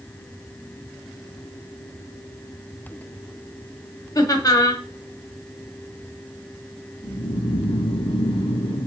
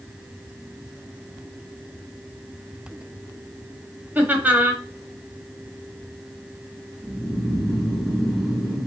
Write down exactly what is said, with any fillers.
(no speech)